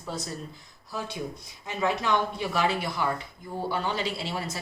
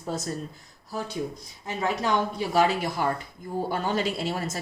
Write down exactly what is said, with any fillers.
person hurt you, and right now you're guarding your heart. You are not letting anyone inside